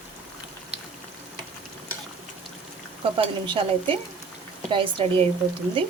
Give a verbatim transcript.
ఒక పది నిమిషాలు అయితే రైస్ రెడీ అయిపోతుంది.